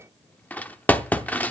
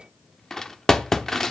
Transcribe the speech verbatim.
(no speech)